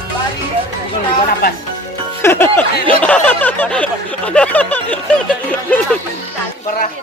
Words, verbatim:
Bukan buat napas. Parah.